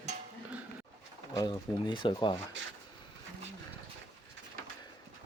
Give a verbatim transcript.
เออมุมนี้สวยกว่า